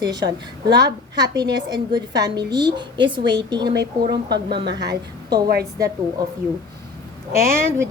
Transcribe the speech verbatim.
Love, happiness, and good family is waiting na may purong pagmamahal towards the two of you. And with